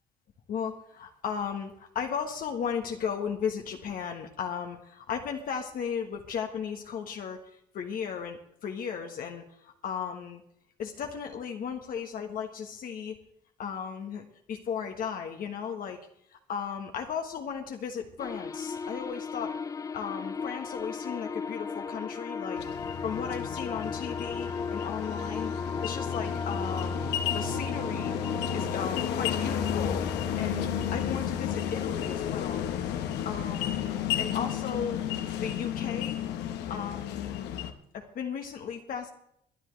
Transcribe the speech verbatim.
Well, um, I've also wanted to go and visit Japan. Um, I've been fascinated with Japanese culture for year and for years, and um, it's definitely one place I'd like to see um, before I die. You know, like um, I've also wanted to visit France. I always thought um, France always seemed like a beautiful country. Like from what I've seen on T V and online, it's just like um, the scenery is um, quite beautiful, and I want to visit Italy as well, um, and also the U K. Um, I've been recently fast